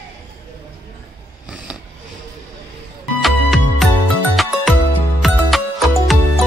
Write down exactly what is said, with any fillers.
(no speech)